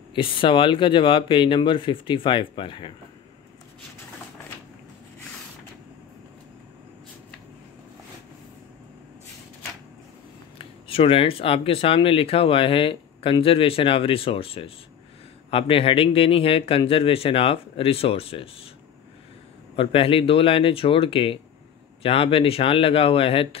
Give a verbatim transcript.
इस सवाल का जवाब पेज नंबर पचपन पर है। स्टूडेंट्स, आपके सामने लिखा हुआ है कंजर्वेशन ऑफ रिसोर्सेज। आपने हेडिंग देनी है कंजर्वेशन ऑफ रिसोर्सेज और पहली दो लाइनें छोड़ के जहाँ पे निशान लगा हुआ है